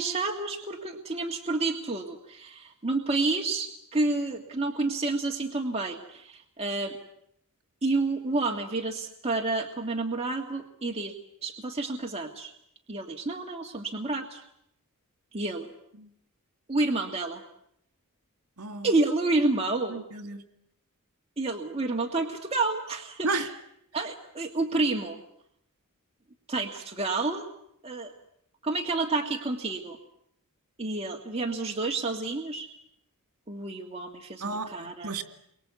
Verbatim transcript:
lixados porque tínhamos perdido tudo, num país que, que não conhecemos assim tão bem. Uh, e o, o homem vira-se para, para o meu namorado e diz: vocês são casados? E ele diz: não, não, somos namorados. E ele: o irmão dela. Oh. E ele: o irmão? Meu Deus. E ele: o irmão está em Portugal. O primo está em Portugal. Como é que ela está aqui contigo? E ele: viemos os dois sozinhos? Ui, o homem fez uma oh, cara. Pois,